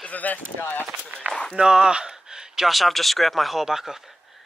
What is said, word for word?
Yeah, actually. Nah, Josh, I've just scraped my whole back up.